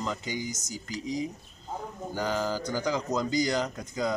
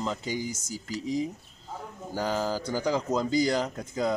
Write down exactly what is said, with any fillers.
K C P E, na tunataka kuambia katika